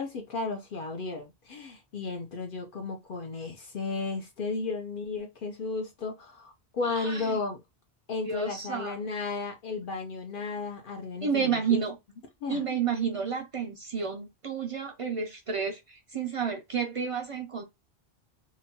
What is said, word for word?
y claro, sí abrieron. Y entro yo como con ese, este, Dios mío, qué susto. Ay, Cuando entro a la Dios sala, santo. nada, el baño, nada, arriba en Y me ese momento. imagino, y me imagino la tensión tuya, el estrés, sin saber qué te ibas a encontrar